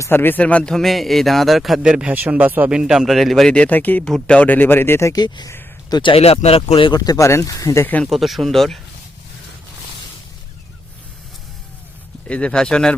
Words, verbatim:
সার্ভিসের মাধ্যমে এই দানাদার খাদ্যের ভ্যাসন বা সয়াবিনটা আমরা ডেলিভারি দিয়ে থাকি, ভুট্টাও ডেলিভারি দিয়ে থাকি। তো চাইলে আপনারা ক্রয় করতে পারেন। দেখেন কত সুন্দর এই যে ভ্যাসনের